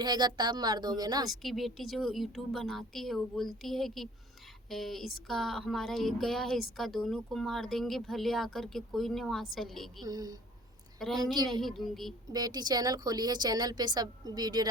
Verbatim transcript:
रहेगा तब मार दोगे ना। उसकी बेटी जो यूट्यूब बनाती है वो बोलती है कि इसका हमारा एक गया है, इसका दोनों को मार देंगे, भले आकर के कोई ने वहाँ से लेगी, रहने नहीं दूंगी। बेटी चैनल खोली है, चैनल पे सब वीडियो